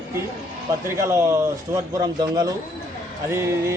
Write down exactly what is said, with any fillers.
పత్రికలో స్టువర్ట్పురం దొంగలు అది